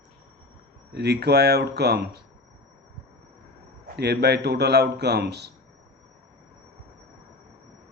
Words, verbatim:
required outcomes, thereby total outcomes.